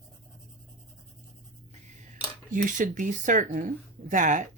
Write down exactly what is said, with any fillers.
You should be certain that